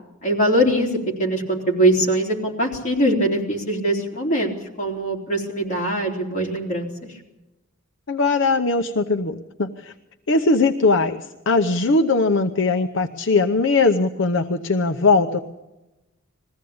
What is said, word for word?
Aí valorize pequenas contribuições e compartilhe os benefícios desses momentos, como proximidade e boas lembranças. Agora, a minha última pergunta. Esses rituais ajudam a manter a empatia mesmo quando a rotina volta?